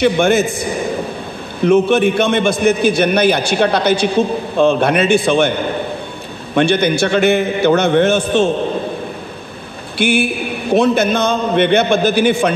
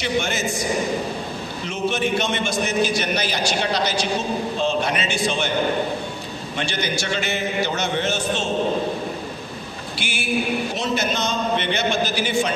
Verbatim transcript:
बरेच लोक रिकामे बसलेत की ज्यांना याचिका टाकायची खूप घाणेरडी सवय आहे. म्हणजे त्यांच्याकडे तेवढा वेळ असतो की कोण त्यांना वेगळ्या पद्धतीने फंड